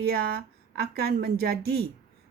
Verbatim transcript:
ia akan menjadi